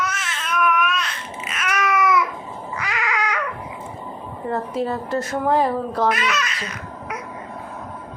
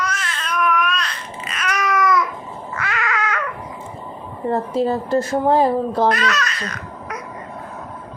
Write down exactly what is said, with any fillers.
রাত্রির একটার সময় এখন গান হচ্ছে।